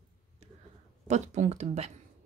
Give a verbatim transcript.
Podpunkt B.